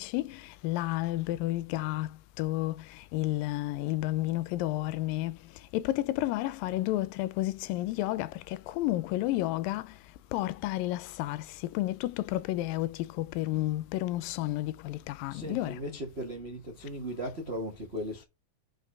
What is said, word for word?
l'albero, il gatto, il, il bambino che dorme, e potete provare a fare due o tre posizioni di yoga, perché comunque lo yoga porta a rilassarsi, quindi è tutto propedeutico per un, per un sonno di qualità migliore. Invece per le meditazioni guidate trovo che quelle